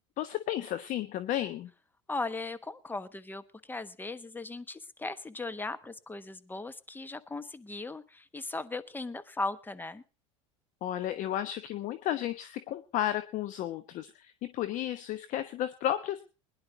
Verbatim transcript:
Você pensa assim também? Olha, eu concordo, viu? Porque às vezes a gente esquece de olhar para as coisas boas que já conseguiu e só vê o que ainda falta, né? Olha, eu acho que muita gente se compara com os outros e por isso esquece das próprias